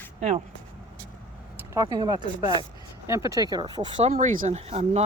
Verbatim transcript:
Now, talking about this bag in particular, for some reason, I'm not